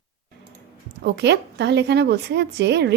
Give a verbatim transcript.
ওকে, তাহলে এখানে বলছে যে